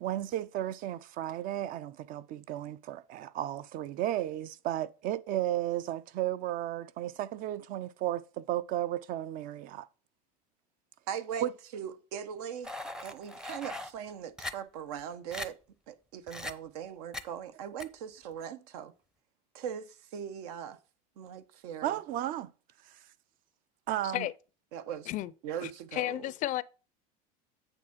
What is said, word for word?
Wednesday, Thursday, and Friday. I don't think I'll be going for all three days, but it is October twenty-second through the twenty-fourth, the Boca Raton Marriott. I went Which, to Italy, and we kind of planned the trip around it, even though they weren't going. I went to Sorrento to see uh, Mike Ferry. Oh, wow. Um, hey, that was years ago. Hey, I'm just going to let